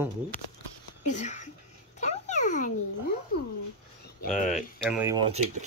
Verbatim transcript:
Honey. Come here, honey. No. All right, Emily, you want to take the